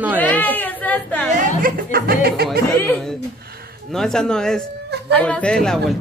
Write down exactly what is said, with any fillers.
No es. es esta. ¿Es esta? No, esa no es. No, esa no es. Voltéela, voltéela.